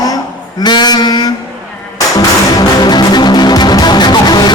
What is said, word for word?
หนึ่ง